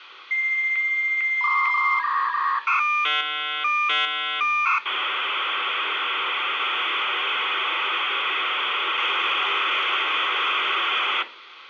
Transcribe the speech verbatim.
(no speech)